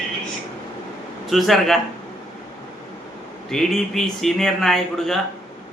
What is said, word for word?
చూశారుగా TDP senior నాయకుడిగా